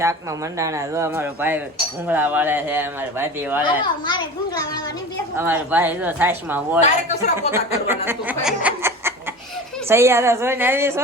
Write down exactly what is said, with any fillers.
શાકમાં મંડાણા જો અમારો ભાઈ ભૂંગળા વાળે છે, અમારે ભાભી વાળે, મારે ભૂંગળા વાળવાની બે અમારો ભાઈ જો સાસમાં વોળે. તારે કસરા પોતા કરવાના તું સૈયારા જોઈને આવી